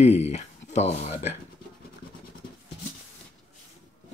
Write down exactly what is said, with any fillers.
Thawed.